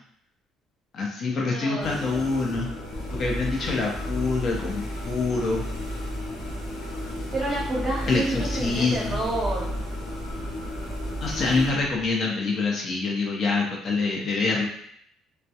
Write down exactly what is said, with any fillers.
Así, porque estoy buscando uno. Porque me han dicho la purga, el conjuro. Pero la purga el exorcismo. Es terror. No sé, a mí me recomiendan películas y yo digo ya, con tal de, de ver